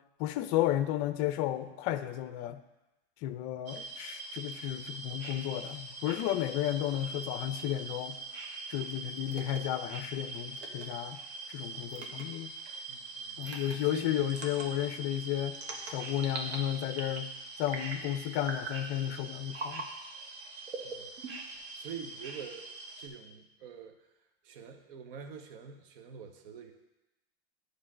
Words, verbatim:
不是所有人都能接受快节奏的这个这个这个这个工工作的，不是说每个人都能说早上七点钟就就是离离开家，晚上十点钟回家这种工作强度。嗯，尤尤其有一些我认识的一些小姑娘，她们在这儿在我们公司干了两三天就受不了就跑了。所以你觉得这种呃选我们刚才说选选的裸辞的